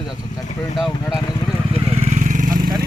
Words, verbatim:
చచ్చిపోయిందా ఉన్నాడా అనేది కూడా తెలియదు. అందుకని